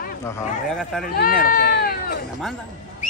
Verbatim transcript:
Ajá. Voy a gastar el dinero que, que me mandan.